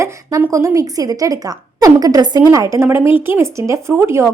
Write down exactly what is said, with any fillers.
നമുക്കൊന്ന് മിക്സ് ചെയ്തിട്ട് എടുക്കാം. നമുക്ക് ഡ്രസ്സിങ്ങിനായിട്ട് നമ്മുടെ മിൽക്കി മിസ്റ്റിൻ്റെ ഫ്രൂട്ട് യോഗ